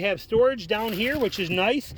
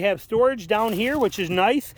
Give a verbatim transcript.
We have storage down here, which is nice.